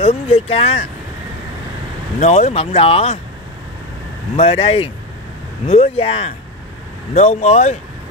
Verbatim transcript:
ứng với cá, nổi mận đỏ, mề đay, ngứa da, nôn ói,